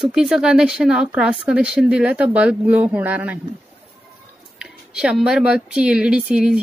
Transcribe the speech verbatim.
चुकीचं connection cross connection दिलं तर बल्ब ग्लो होणार नाही. शंभर बल्बची एलईडी सिरीज